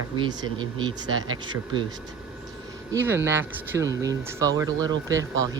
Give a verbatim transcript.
reason it needs that extra boost. Even Max Toon leans forward a little bit while he